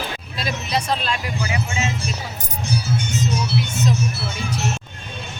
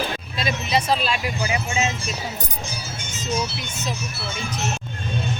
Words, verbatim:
ତାରେ ବୁଲା ସରଲା ଏବେ ବଢ଼ିଆ ବଢ଼ିଆ ଦେଖନ୍ତୁ ସୋ ପିସ୍ ସବୁ ପଡ଼ିଛି।